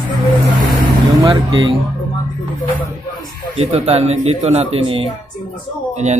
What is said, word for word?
yung marking dito, dito natin eh, ganyan.